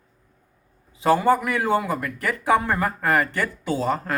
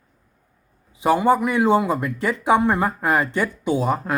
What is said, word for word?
สองวรรคนี้รวมกันเป็นเจ็ดกรรมไหมมะอ่าเจ็ดตัว